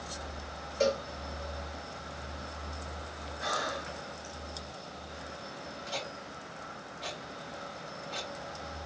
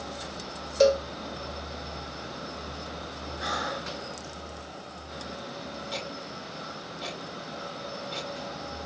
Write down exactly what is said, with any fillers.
(no speech)